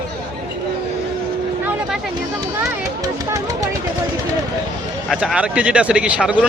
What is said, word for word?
আচ্ছা, আরেকটা যেটা আছে এটা কি সার গরু